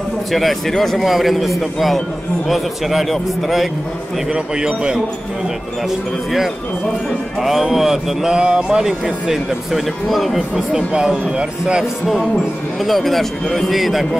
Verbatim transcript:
Вчера Сережа Маврин выступал, позавчера Леха Страйк и группа Йобен. Это наши друзья. А вот на маленькой сцене, там сегодня Колобов выступал, Арсафис, ну, много наших друзей. Такого